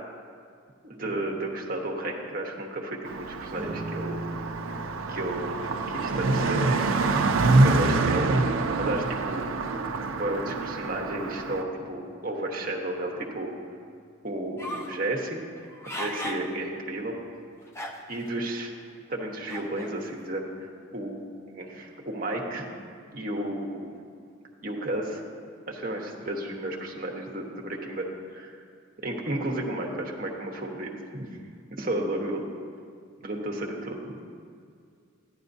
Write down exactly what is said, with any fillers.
de, de gostar do rei, que eu acho que nunca foi tipo um dos personagens que eu, que eu quis tanto ser. Eu gosto dele, mas acho tipo, os personagens estão tipo overshadow dele, tipo o, o Jesse, o Jesse é, é incrível, e dos, também dos vilões, assim dizer, o, o Mike e o, e o Gus. Acho que são estes três os melhores personagens de, de Breaking Bad. Inclusive o Mike, acho que o Mike é o meu favorito. Só adoro ele durante a série toda.